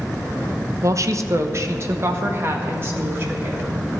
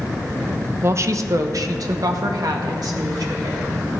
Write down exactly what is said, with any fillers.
While she spoke, she took off her hat and smoothed her hair.